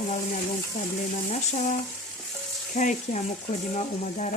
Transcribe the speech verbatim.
Valami a lombszablémán nasava, kajki a mokodima umadara.